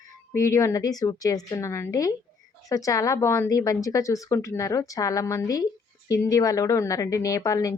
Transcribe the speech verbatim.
Video అన్నది shoot చేస్తున్నానండి. So చాలా బాగుంది, మంచిగా చూసుకుంటున్నారు. చాలామంది హిందీ వాళ్ళు కూడా ఉన్నారండి, నేపాల్ నుంచి